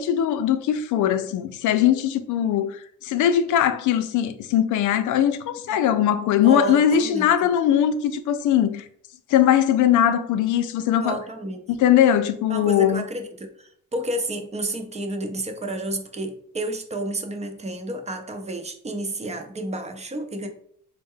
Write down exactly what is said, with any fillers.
Do, do que for, assim, se a gente, tipo, se dedicar àquilo, se, se empenhar, então a gente consegue alguma coisa. Não, não existe nada no mundo que, tipo assim, você não vai receber nada por isso, você não vai. Totalmente. Entendeu? Tipo. É uma coisa que eu acredito. Porque, assim, no sentido de, de ser corajoso, porque eu estou me submetendo a talvez iniciar de baixo e